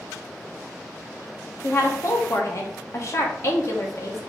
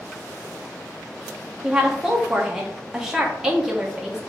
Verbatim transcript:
He had a full forehead, a sharp, angular face,